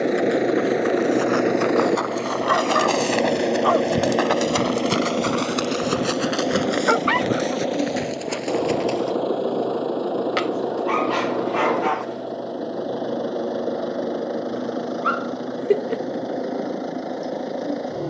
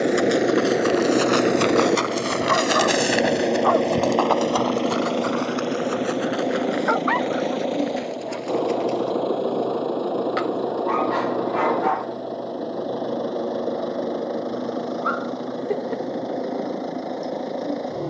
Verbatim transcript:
(no speech)